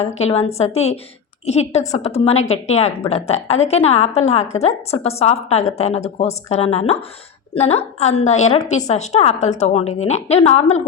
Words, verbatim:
ಕೆಲವೊಂದು ಸತಿ ಹಿಟ್ಟು ಸ್ವಲ್ಪ ತುಂಬಾ ಗಟ್ಟಿ ಆಗಿಬಿಡುತ್ತೆ. ಅದಕ್ಕೆ ನಾವು ಆ್ಯಪಲ್ ಹಾಕಿದ್ರೆ ಸ್ವಲ್ಪ ಸಾಫ್ಟ್ ಆಗುತ್ತೆ ಅನ್ನೋದಕ್ಕೋಸ್ಕರ ನಾನು ನಾನು ಒಂದು ಎರಡು ಪೀಸ್ ಅಷ್ಟು ಆ್ಯಪಲ್ ತೊಗೊಂಡಿದ್ದೀನಿ. ನೀವು ನಾರ್ಮಲ್